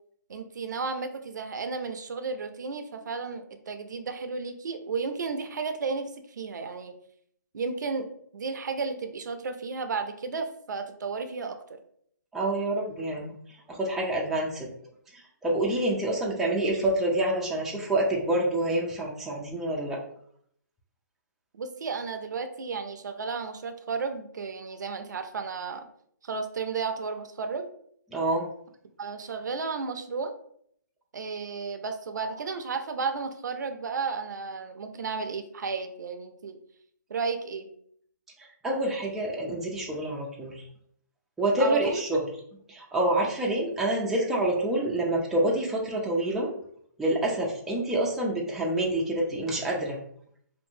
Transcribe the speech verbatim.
أنتِ نوعًا ما كنتِ زهقانة من الشغل الروتيني، ففعلًا التجديد ده حلو ليكِ، ويمكن دي حاجة تلاقي نفسِك فيها، يعني يمكن دي الحاجة اللي تبقي شاطرة فيها بعد كده، فتتطوري فيها أكتر. آه يا رب يعني آخد حاجة advanced. طب قولي لي أنتِ أصلًا بتعملي إيه الفترة دي علشان أشوف وقتِك برضه هينفع تساعديني والّا لأ؟ بُصّي، أنا دلوقتي يعني شغّالة على مشروع التخرُّج، يعني زي ما أنتِ عارفة أنا خلاص الترم ده يعتبر باتخرّج، آه. فشغّالة على المشروع آآ بس وبعد كده مش عارفة بعد ما أتخرّج بقى أنا ممكن أعمل إيه في حياتي، يعني أنتِ رأيِك إيه؟ أول حاجة انزلي شغل على طول whatever على إيه طول؟ الشغل. آه، عارفة ليه؟ أنا نزلت على طول لمّا بتقعدي فترة طويلة للأسف أنتِ أصلًا بتهمِّدي كده بتبقي مش قادرة.